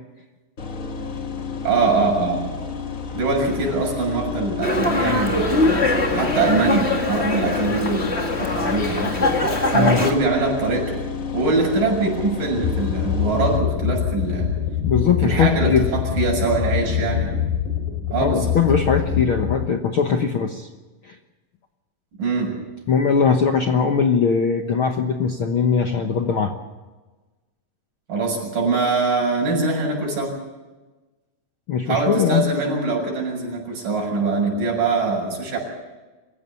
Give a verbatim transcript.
اه اه اه دول كتير اصلا واخده الاكل بتاعهم، حتى المانيا واخده الاكل يعني كله بيعملها بطريقته، والاختلاف بيكون في ال- في البهارات، واختلاف في ال- بالظبط، في مش حاجه اللي حاجات بتتحط فيها سواء العيش يعني. اه اه الفطار بالظبط. مبقاش حاجات كتير يعني، حاجات ماتشات خفيفة بس. امم المهم يلا هسيبك عشان هقوم، الجماعة في البيت مستنيني عشان اتغدى معاهم. خلاص، طب ما ننزل احنا ناكل سوا. مش حاول مشكلة يا عم. تستأذن منهم، لو كده ننزل ناكل سوا احنا بقى، نديها بقى سوشي.